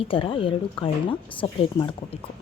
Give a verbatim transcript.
ಈ ಥರ ಎರಡು ಕಾಳನ್ನ ಸಪ್ರೇಟ್ ಮಾಡ್ಕೋಬೇಕು.